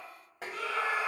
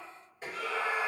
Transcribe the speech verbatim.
(no speech)